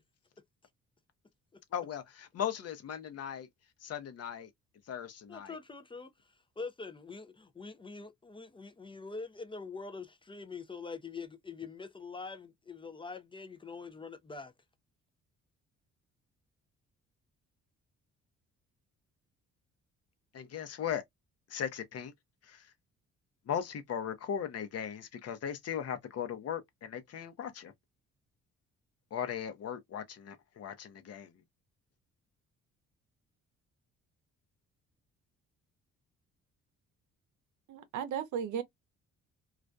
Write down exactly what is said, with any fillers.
Oh, well, mostly it's Monday night, Sunday night, and Thursday night. True, true, true. Listen, we we, we we we we live in the world of streaming, so like if you if you miss a live if it's a live game, you can always run it back. And guess what, Sexy Pink? Most people are recording their games because they still have to go to work and they can't watch them, or they at work watching the watching the game. I definitely get